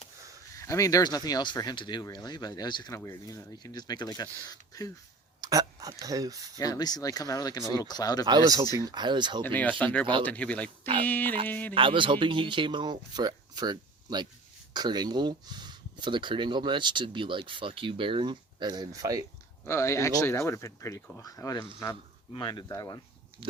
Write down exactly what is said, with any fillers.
I mean, there was nothing else for him to do, really, but it was just kind of weird. You know, you can just make it like a poof. A, a poof. Yeah, at least he like come out like in See, a little cloud of mist. I was hoping. I was hoping. And maybe a thunderbolt, and he'll be like. I, I, I was hoping he came out for for like Kurt Angle, for the Kurt Angle match to be like "fuck you, Baron" and then fight. Well, I, actually, that would have been pretty cool. I would have not minded that one.